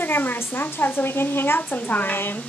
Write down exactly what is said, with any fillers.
Instagram or Snapchat so we can hang out sometime.